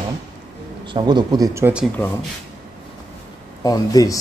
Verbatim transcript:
So I'm going to put a twenty gram on this.